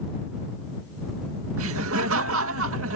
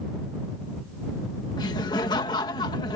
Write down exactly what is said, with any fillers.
(no speech)